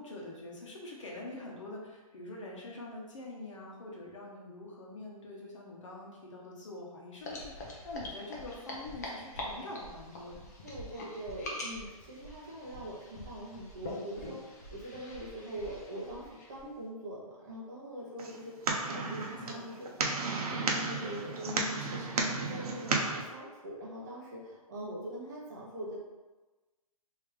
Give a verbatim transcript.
者的角色，是不是给了你很多的，比如说人生上的建议啊，或者让你如何面对，就像你刚刚提到的自我怀疑，是不是让你在这个方面就是成长蛮多的？对对对，嗯，其实它真的让我成长了很多。比如说，我记得那个时候我我当时刚工作嘛，然后刚工作之后就是相处，然后当时嗯我就跟他讲说我在。